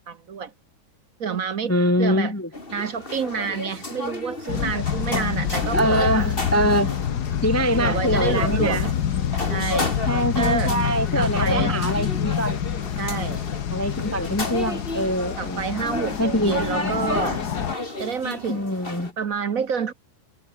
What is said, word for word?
กันด้วยเผื่อมาไม่อืเผื่อแบบมนาช้อปปิ้งนานไงไม่รู้ว่าซื้อนานซื้อไม่นานอ่ะแต่ก็เอเผื่ออเออดีมากดีเผื่มากว่าเผื่จะอได้เวลาไม่หลวมนานๆใช่ใช่เอใช่อใช่เผื่อสั่งไฟแล้วก็หาอะไรกินก่อนใช่อะไรกินก่อนขึ้นเครื่องเออสั่งไฟห้าหกไม่โมงดีเย็นแล้วก็จะได้มาถึอืงมประมาณไม่เกิน